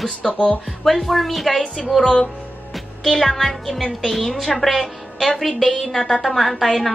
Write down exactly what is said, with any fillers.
gusto ko. Well, for me guys, siguro kailangan i-maintain. Siyempre, everyday natatamaan tayo ng